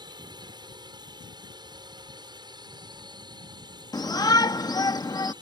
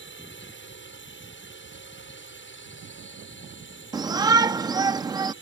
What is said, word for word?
(no speech)